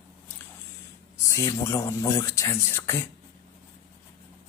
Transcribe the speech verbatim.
C மூலம் ஒன்பதுக்கு chance இருக்கு.